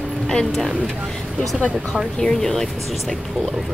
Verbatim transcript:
And um, you just have like a car here and you're like, this is just like pull over.